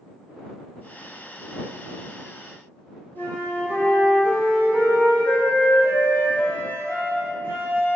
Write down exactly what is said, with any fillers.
(no speech)